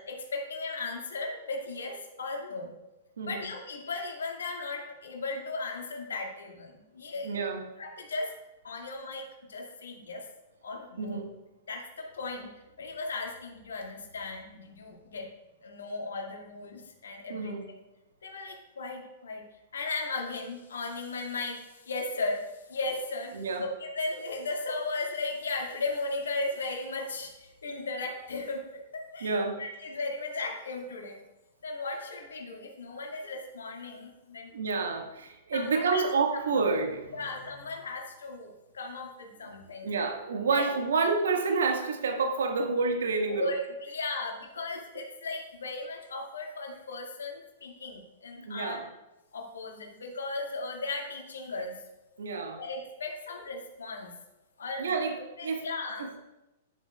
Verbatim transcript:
expecting an answer with yes or no. But you Hmm. know, people even they are not able to answer that even. You, you Yeah. have to just on your mic just say yes or no. Hmm. That's the point. But he was asking, did you understand? Did you get know all the rules and everything? Hmm. They were like quiet, quiet. And I'm again owning my mic. Yes, sir. Yes, sir. Yeah. Okay, then the sir was like, yeah, today Monica is very much interactive. Yeah. She's very much active today. Then what should we do? If no one is responding, then Yeah. It someone becomes has to come. awkward. Yeah, someone has to come up with something. Yeah. One one person has to step up for the whole training group. Would- Yeah, because it's like very much awkward for the person speaking in our Yeah. opposite because uh, they are teaching us. Yeah. They expect some response. Or Yeah, they like think, if yeah, if